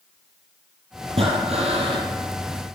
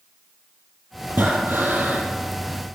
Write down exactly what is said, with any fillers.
(no speech)